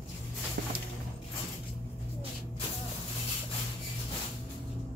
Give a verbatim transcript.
(no speech)